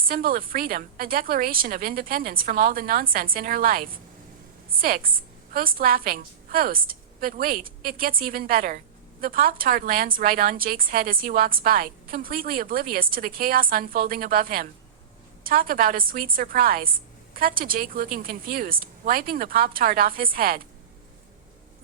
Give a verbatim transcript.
symbol of freedom, a declaration of independence from all the nonsense in her life. six. Post laughing. Post. But wait, it gets even better. The Pop-Tart lands right on Jake's head as he walks by, completely oblivious to the chaos unfolding above him. Talk about a sweet surprise. Cut to Jake looking confused, wiping the Pop-Tart off his head.